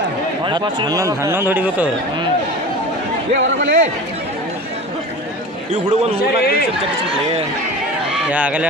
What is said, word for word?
ಹನ್ನೊಂದು ಹೊಡಿಬೇಕು ಈ ಹುಡುಗ ಆಗಲ್ಲ